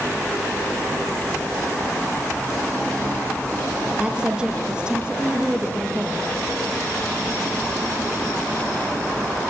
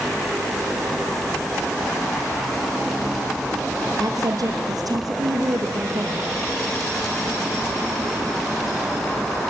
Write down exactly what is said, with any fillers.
Add subject is tacitly noted in code.